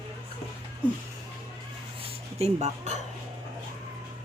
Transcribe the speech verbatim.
Ito yung back.